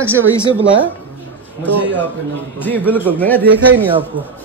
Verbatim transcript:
से वहीं से बुलाया तो जी बिल्कुल, मैंने देखा ही नहीं आपको।